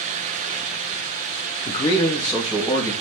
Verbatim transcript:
The creator of the social organ